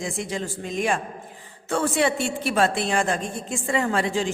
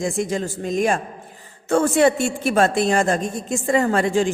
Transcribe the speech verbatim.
जैसे ही जल उसमें लिया तो उसे अतीत की बातें याद आ गई कि किस तरह हमारे जो